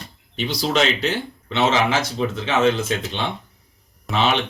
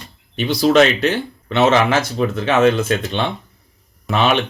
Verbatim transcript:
இப்போ சூடாகிட்டு இப்போ நான் ஒரு அன்னாச்சி பூ எடுத்துருக்கேன், அதை இதில் சேர்த்துக்கலாம். நாலு